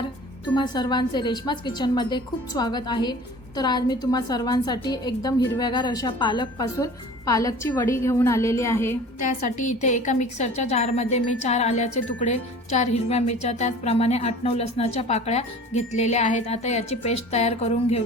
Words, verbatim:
तुम्हा सर्वांचे रेश्माज किचनमध्ये खूप स्वागत आहे। तर आज मी तुम्हा सर्वांसाठी एकदम हिरव्यागार अशा पालकपासून पालकची वडी घेऊन आलेली आहे। त्यासाठी इथे एका मिक्सरच्या जारमध्ये मी चार आल्याचे तुकडे, चार हिरव्या मिरच्या, त्याचप्रमाणे आठ नऊ लसणाच्या पाकळ्या घेतलेल्या आहेत। आता याची पेस्ट तयार करून घेऊ।